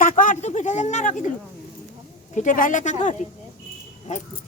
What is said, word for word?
ତାଙ୍କ ହାଟି ତୁ ଫିଟେଇ ଦେଲି ନା ରଖିଥିଲୁ ଫିଟେଇ ପାଇଲେ ତାଙ୍କ ହାଟି